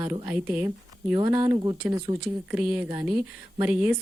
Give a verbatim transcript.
అయితే యోనాను గూర్చిన సూచక క్రియే గాని మరి యేసు